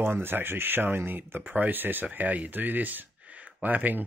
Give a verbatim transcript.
one that's actually showing the, the process of how you do this lapping.